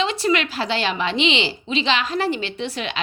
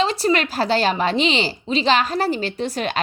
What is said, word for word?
깨우침을 받아야만이 우리가 하나님의 뜻을